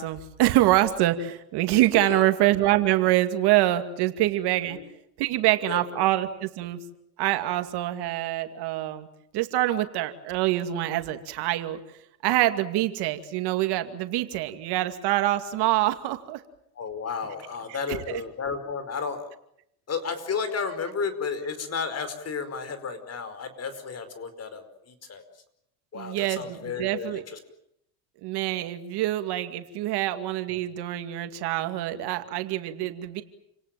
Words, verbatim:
Rasta, you kind of refresh my memory as well. Just piggybacking, piggybacking off all the systems. I also had um, just starting with the earliest one as a child. I had the V TEX. You know, we got the V TEC. You got to start off small. Oh wow, uh, that is a that is one I don't. uh, I feel like I remember it, but it's not as clear in my head right now. I definitely have to look that up. V TEX. Wow, that Yes, sounds very very definitely. interesting. Man, if you like, if you had one of these during your childhood, I, I give it the, the V.